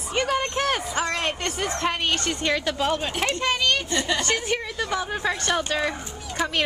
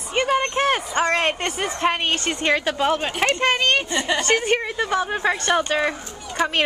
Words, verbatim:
You got a kiss. All right, this is Penny. She's here at the Baldwin. Hey, Penny. She's here at the Baldwin Park Shelter. Come meet